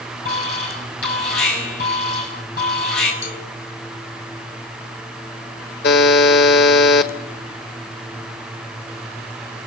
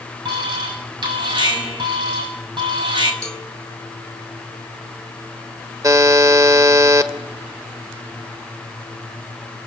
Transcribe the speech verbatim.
(no speech)